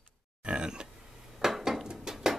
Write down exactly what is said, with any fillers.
And